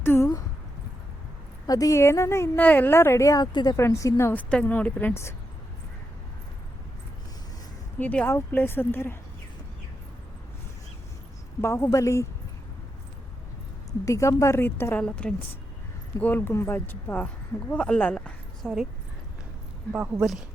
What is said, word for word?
ಅದು ಏನೋ ಇನ್ನೂ ಎಲ್ಲ ರೆಡಿ ಆಗ್ತಿದೆ ಫ್ರೆಂಡ್ಸ್, ಇನ್ನು ಹೊಸ್ದಾಗಿ ನೋಡಿ ಫ್ರೆಂಡ್ಸ್. ಇದು ಯಾವ ಪ್ಲೇಸ್ ಅಂತಾರೆ? ಬಾಹುಬಲಿ, ದಿಗಂಬರ್ ಇರ್ತಾರಲ್ಲ ಫ್ರೆಂಡ್ಸ್, ಗೋಲ್ ಗುಂಬಜ್ ಬಾ ಗೋ ಅಲ್ಲ ಅಲ್ಲ ಸಾರಿ ಬಾಹುಬಲಿ.